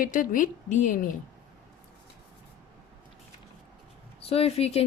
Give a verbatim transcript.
with D N A. So if you can